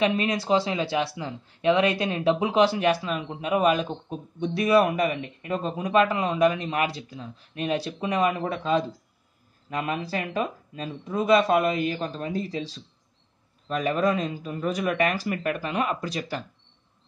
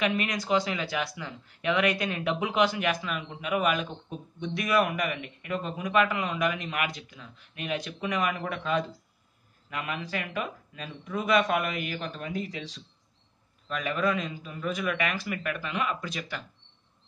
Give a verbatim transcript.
Convenience కోసం ఇలా చేస్తున్నాను. ఎవరైతే నేను డబ్బుల కోసం చేస్తున్నాను అనుకుంటున్నారో వాళ్ళకు ఒక బుద్ధిగా ఉండాలండి, అంటే ఒక గుణపాఠంలో ఉండాలని మాట చెప్తున్నాను. నేను ఇలా చెప్పుకునేవాడిని కూడా కాదు. నా మనసు ఏంటో నన్ను ట్రూగా ఫాలో అయ్యే కొంతమందికి తెలుసు. వాళ్ళు ఎవరో నేను కొన్ని రోజుల్లో ట్యాంక్స్ మీట్ పెడతాను, అప్పుడు చెప్తాను.